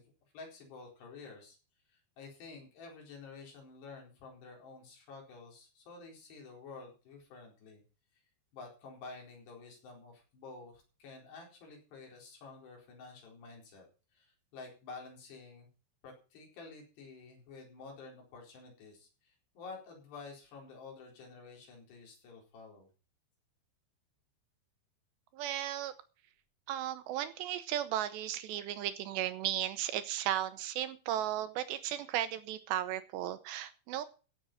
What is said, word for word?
flexible careers. I think every generation learn from their own struggles so they see the world differently. But combining the wisdom of both can actually create a stronger financial mindset, like balancing practicality with modern opportunities. What advice from the older generation do you still follow? Well, um, one thing I still value is living within your means. It sounds simple, but it's incredibly powerful. No